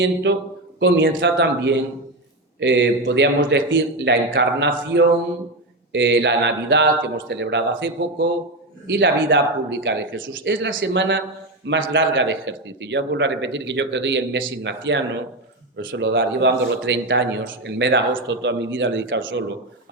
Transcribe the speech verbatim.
comienza también, eh, podríamos decir, la Encarnación, eh, la Navidad que hemos celebrado hace poco y la vida pública de Jesús. Es la semana más larga de ejercicio. Yo vuelvo a repetir que yo que doy el mes ignaciano, lo suelo dar, llevo dándolo treinta años, el mes de agosto toda mi vida lo he dedicado solo